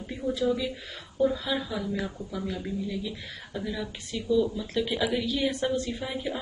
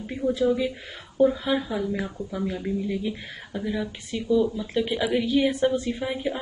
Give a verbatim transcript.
भी हो जाओगे और हर हाल में आपको कामयाबी मिलेगी। अगर आप किसी को मतलब कि अगर ये ऐसा वजीफा है कि